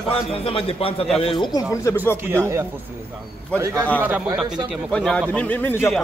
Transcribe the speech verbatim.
Panza nasema je panza ta wewe. Huku mfundishe before kuja huku. Fanya mimi mimi ni